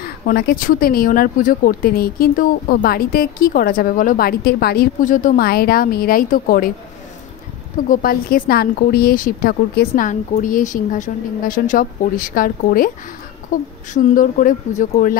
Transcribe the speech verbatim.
ওনাকে ছুতে নেই, ওনার পুজো করতে নেই। কিন্তু বাড়িতে কি করা যাবে বলো, বাড়িতে বাড়ির পুজো তো মায়েরা মেয়েরাই তো করে। তো গোপালকে স্নান করিয়ে, শিব ঠাকুরকে স্নান করিয়ে, সিংহাসন টিংহাসন সব পরিষ্কার করে খুব সুন্দর করে পুজো করলাম।